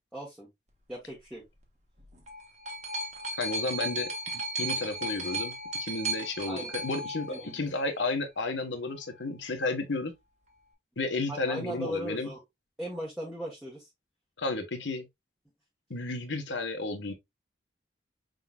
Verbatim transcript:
Alsın. Yapacak bir şey yok. Kanka o zaman ben de Duru tarafına yürürdüm. İkimizin de şey oldu. Aynen. Bu arada ikimiz, ikimiz aynı, aynı anda varırsak hani ikisini kaybetmiyoruz. Ve elli tane durum oluyor benim. O. En baştan bir başlarız. Kanka peki yüz bir tane oldu.